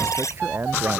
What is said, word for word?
Put your arms around